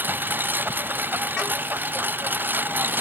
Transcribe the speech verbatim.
(no speech)